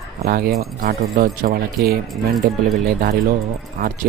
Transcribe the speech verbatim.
అలాగే ఘాట్ రోడ్లో వచ్చే వాళ్ళకి మెయిన్ టెంపుల్ వెళ్ళే దారిలో ఆర్చి